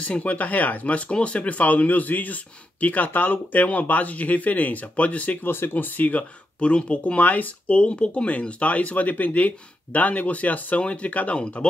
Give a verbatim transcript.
cinquenta reais. Mas como eu sempre falo nos meus vídeos, que catálogo é uma base de referência. Pode ser que você consiga por um pouco mais ou um pouco menos, tá? Isso vai depender da negociação entre cada um, tá bom?